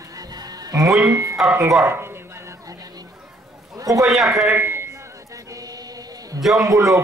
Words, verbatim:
muñ ak ngor ku ko ñàkk rek jombuloo